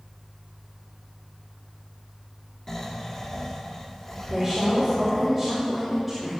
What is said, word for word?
Their shells open chocolate tree.